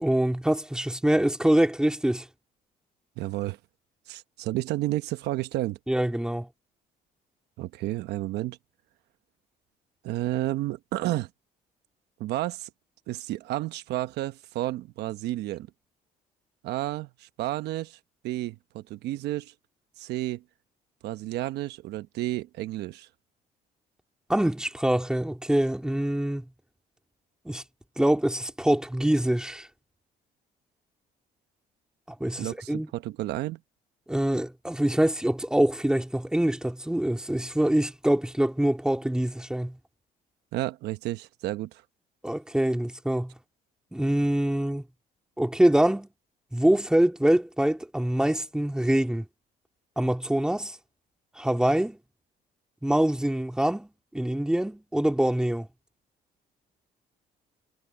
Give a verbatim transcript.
Und Kaspisches Meer ist korrekt, richtig. Jawohl. Soll ich dann die nächste Frage stellen? Ja, genau. Okay, einen Moment. Ähm, was ist die Amtssprache von Brasilien? A. Spanisch, B. Portugiesisch, C. Brasilianisch oder D. Englisch? Amtssprache, okay. mm, Ich glaube, es ist Portugiesisch. Aber ist es Loggst du Englisch? Portugal ein? Äh, aber ich weiß nicht, ob es auch vielleicht noch Englisch dazu ist. Ich, ich glaube, ich logge nur Portugiesisch ein. Ja, richtig, sehr gut. Okay, let's go. Mm, okay, dann. Wo fällt weltweit am meisten Regen? Amazonas, Hawaii, Mausimram in Indien oder Borneo?